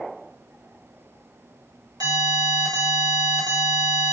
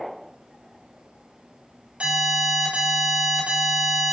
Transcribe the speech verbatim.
(no speech)